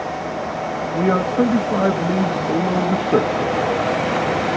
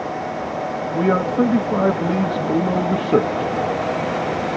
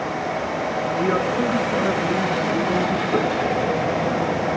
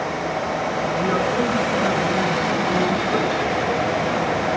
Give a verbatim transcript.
We are twenty-five minutes over the script.